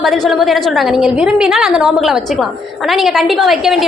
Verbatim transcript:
பதில் சொல்லும்போது என்ன சொல்கிறாங்க, நீங்கள் விரும்பினால் அந்த நோம்புகளை வச்சுக்கலாம், ஆனால் நீங்கள் கண்டிப்பாக வைக்க வேண்டிய